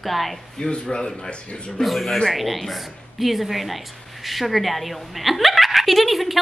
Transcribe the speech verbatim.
guy. He was really nice. He was a really nice very old nice. man. He's a very nice sugar daddy old man. He didn't even kill